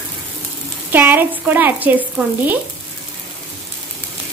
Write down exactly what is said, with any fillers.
Carrots కూడా add చేసుకోండి.